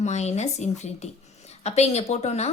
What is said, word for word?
Minus infinity. அப்போ இங்கே போட்டோன்னா